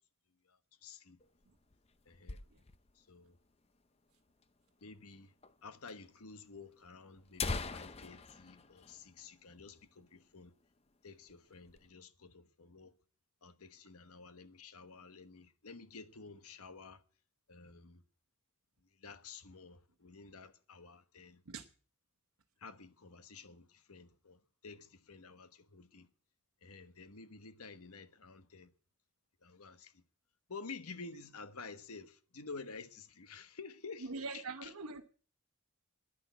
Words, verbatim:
to do, you have to sleep. um So maybe after you close work around maybe five thirty or six, you can just pick up your phone, text your friend, I just got off from work. I'll text you in an hour, let me shower, let me let me get home, shower, um relax small within that hour, then have a conversation with the friend or text the friend about your whole day. And then maybe later in the night around ten, you can go and sleep. But me giving this advice sef, do you know when I used to sleep? Yes, I'm not gonna.